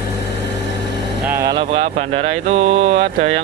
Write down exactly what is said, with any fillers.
Nah, kalau ke bandara itu ada yang